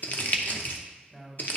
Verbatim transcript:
Now